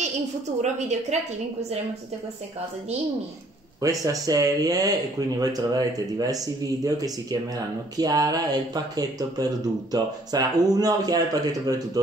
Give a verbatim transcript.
In futuro video creativi in cui useremo tutte queste cose. Dimmi. Questa serie, e quindi voi troverete diversi video che si chiameranno Chiara e il pacchetto perduto. Sarà uno, Chiara e il pacchetto perduto.